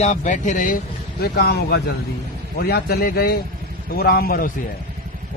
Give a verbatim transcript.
यहाँ बैठे रहे तो ये काम होगा जल्दी, और यहाँ चले गए तो वो राम भरोसे है।